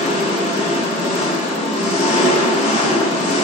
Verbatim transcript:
(no speech)